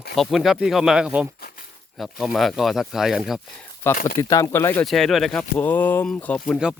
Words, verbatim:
ขอบคุณครับที่เข้ามาครับผมครับเข้ามาก็ทักทายกันครับฝากกดติดตามกดไลค์กดแชร์ด้วยนะครับผมขอบคุณครับ